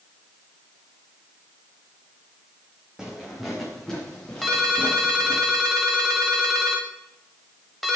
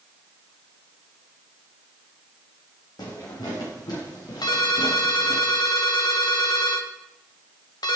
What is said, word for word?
(no speech)